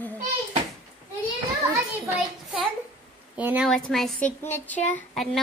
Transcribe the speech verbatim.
Hey, did you know I buy pen? You know what's my signature? I know.